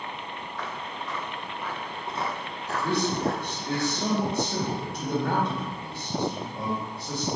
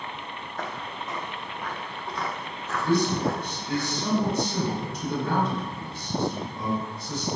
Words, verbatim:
This force is somewhat similar to the mountain base system of System